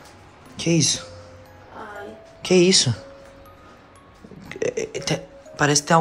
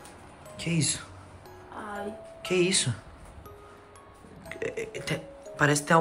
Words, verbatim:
Que isso? Ai. Que isso? Parece que tem